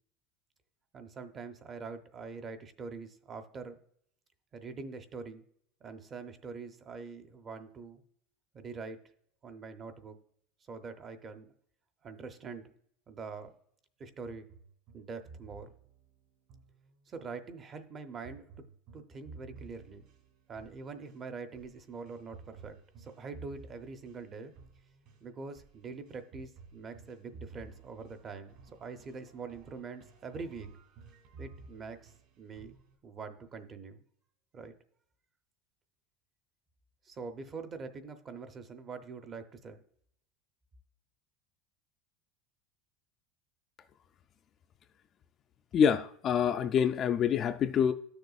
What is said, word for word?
And sometimes i write i write stories after reading the story, and some stories I want to rewrite on my notebook so that I can understand the story depth more. So writing help my mind to, to think very clearly, and even if my writing is small or not perfect, so I do it every single day, because daily practice makes a big difference over the time. So I see the small improvements every week. It makes me want to continue, right? So before the wrapping of conversation, what you would like to say? Yeah, uh, again, I'm very happy to